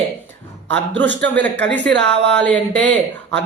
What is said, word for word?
అదృష్టం వీళ్ళకి కలిసి రావాలి అంటే